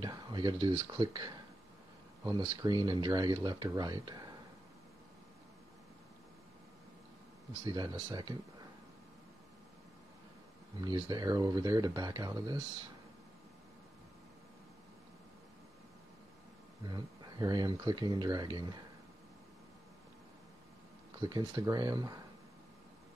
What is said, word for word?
All you got to do is click on the screen and drag it left or right. We'll see that in a second. I'm going to use the arrow over there to back out of this. Yep, here I am clicking and dragging. Click Instagram.